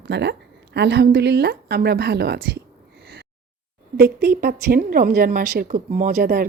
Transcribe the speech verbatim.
আপনারা? আলহামদুলিল্লাহ আমরা ভালো আছি। দেখতেই পাচ্ছেন রমজান মাসের খুব মজাদার